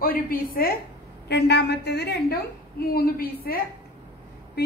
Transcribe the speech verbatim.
ഒരു പീസ്, രണ്ടാമത്തേത് രണ്ടും മൂന്ന് പീസ്,